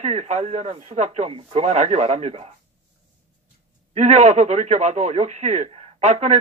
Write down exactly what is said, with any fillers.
살려는 수작 좀 그만하기 바랍니다. 이제 와서 돌이켜봐도 역시 박근혜